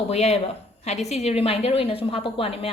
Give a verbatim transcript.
ꯇꯧꯕ ꯌꯥꯏꯑꯕ ꯍꯥꯏꯗꯤ ꯁꯤꯁꯦ ꯔꯤꯃꯥꯏꯟꯗꯔ ꯑꯣꯏꯅ ꯁꯨꯝ ꯍꯥꯞꯄꯛꯄ ꯋꯥꯅꯤ ꯃꯌꯥꯝ